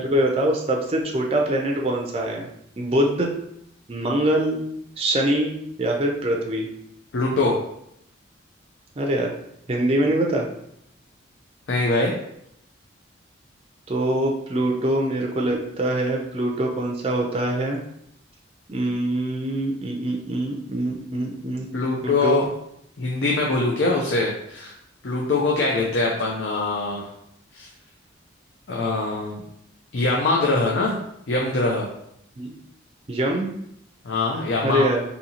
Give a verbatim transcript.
मेरे को ये बताओ सबसे छोटा प्लेनेट कौन सा है? बुध, मंगल, शनि या फिर पृथ्वी? प्लूटो। अरे यार, हिंदी में नहीं पता? कहीं गए? तो प्लूटो मेरे को लगता है, प्लूटो कौन सा होता है? उम्म, उम्म, उम्म, उम्म, उम्म, उम्म, प्लूटो प्लूटो। हिंदी में बोलूं क्या उसे? प्लूटो को क्या कहते हैं अपन? अ, अ, यमा ग्रह ना? यम ग्रह। यम। हाँ, यमा। अरे यार